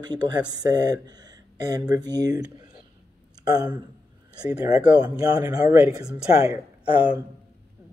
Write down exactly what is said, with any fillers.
people have said and reviewed. Um, see, there I go. I'm yawning already because I'm tired. Um,